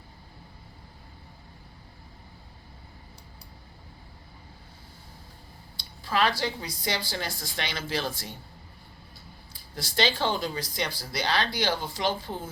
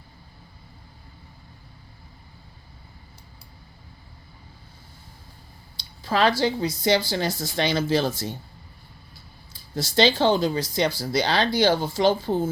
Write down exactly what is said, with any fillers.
Project reception and sustainability. The stakeholder reception. The idea of a float pool